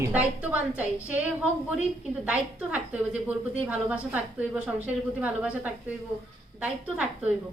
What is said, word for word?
দায়িত্ববান চাই, সে হোক গরিব কিন্তু দায়িত্ব থাকতে হইব, যে বোর প্রতি ভালোবাসা থাকতে হইব, সংসারের প্রতি ভালোবাসা থাকতে হইব, দায়িত্ব থাকতে হইব।